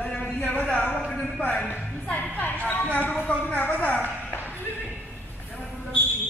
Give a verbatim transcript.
Jangan tinggal pada awak kena depan. Bisa depan. Tengah tu potong tengah pada. Jangan tunggu sini.